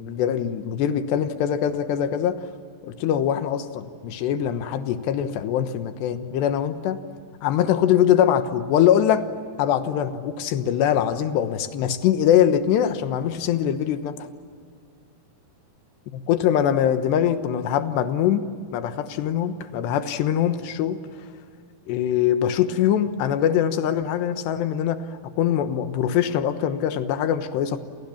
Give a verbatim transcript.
المدير المدير بيتكلم في كذا كذا كذا كذا. قلت له هو احنا اصلا مش عيب لما حد يتكلم في الوان في المكان غير انا وانت؟ عامه خد الفيديو ده ابعته له، ولا اقول لك ابعته له انا؟ اقسم بالله العظيم بقوا ماسكين ماسكين ايديا الاثنين عشان ما اعملش سند للفيديو اتنفخ. من كتر ما انا دماغي كنت متعب مجنون، ما بخافش منهم، ما بهابش منهم في الشغل، إيه بشوط فيهم. انا بجد نفسي اتعلم حاجه، نفسي اتعلم ان انا اكون بروفيشنال اكتر من كده، عشان ده حاجه مش كويسه